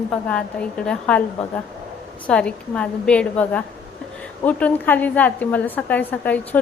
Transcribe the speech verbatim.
बघा आता इकडे हॉल बघा, सॉरी माझं बेड बघा, उठून खाली जाते. मला सकाळी सकाळी छोटी